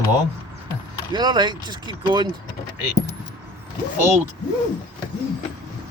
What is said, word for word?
Long. You're alright, just keep going. Hey. Fold.